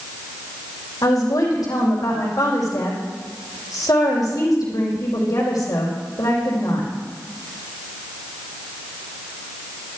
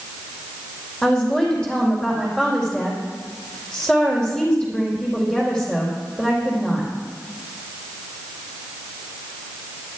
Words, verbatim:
I was going to tell him about my father's death. Sorrow seems to bring people together so, but I could not.